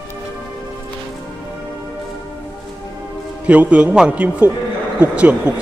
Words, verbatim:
Thiếu tướng Hoàng Kim Phụng, Cục trưởng Cục